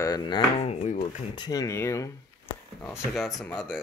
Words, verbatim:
Uh, now we will continue. Also got some other